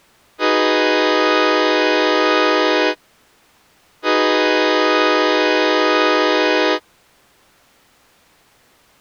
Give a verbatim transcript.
(no speech)